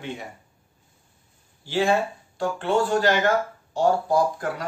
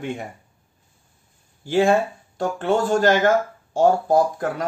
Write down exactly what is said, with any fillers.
भी है, ये है तो क्लोज हो जाएगा और पॉप करना